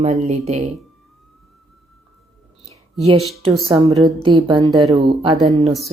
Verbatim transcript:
ನಮ್ಮಲ್ಲಿದೆ. ಎಷ್ಟು ಸಮೃದ್ಧಿ ಬಂದರೂ ಅದನ್ನು